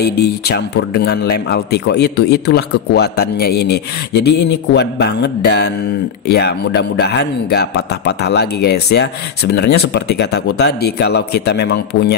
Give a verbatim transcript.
dicampur dengan lem Altico itu, itulah kekuatannya ini. Jadi ini kuat banget dan ya mudah-mudahan nggak patah-patah lagi guys ya. Sebenarnya seperti kataku tadi, kalau kita memang punya